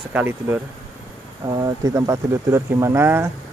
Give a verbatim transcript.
sekali dulur. Uh, di tempat dulur-dulur gimana